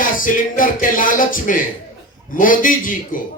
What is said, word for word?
cylinder के लालच में मोदी जी को